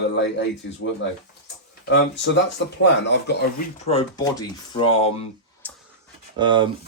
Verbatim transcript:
the late eighties, weren't they? Um, so that's the plan. I've got a repro body from um,